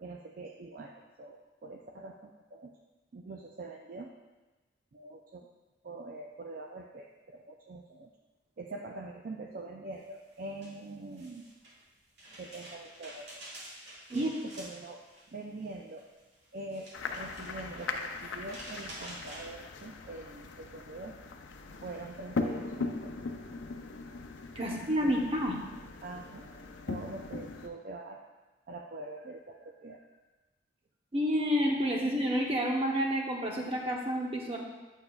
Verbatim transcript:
que no sé qué, y bueno, eso, por esa razón costó mucho. Incluso se vendió mucho por, eh, por debajo del precio, pero mucho, mucho, mucho. Ese apartamento se empezó vendiendo en setenta mil dólares y se terminó vendiendo, eh, recibiendo, recibió el contador, el deterioro, fueron treinta y ocho mil. Casi la mitad. Ah, todo lo que tuvo que bajar para poder vender esta propiedad. Bien, pues ese señor le quedaron más ganas de comprarse otra casa en un piso.